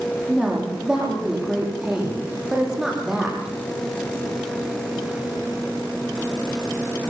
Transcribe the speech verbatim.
No, that would be a great pain, but it's not that.